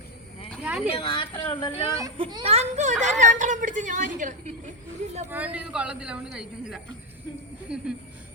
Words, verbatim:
കൊള്ളത്തില്ല, അതുകൊണ്ട് കഴിക്കുന്നില്ല.